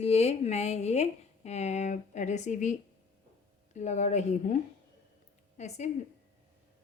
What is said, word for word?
इसलिए मैं ये रेसिपी लगा रही हूँ। ऐसे